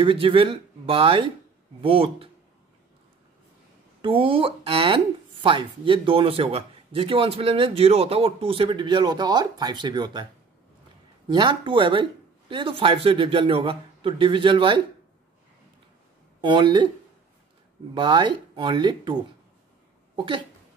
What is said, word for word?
divisible by both to and five, ये दोनों से होगा। जिसके वंस प्लेस में जीरो होता है वो टू से भी डिविजल होता है और फाइव से भी होता है। यहां टू है भाई, तो ये तो फाइव से डिविजल नहीं होगा, तो divisible by only by only to. Okay.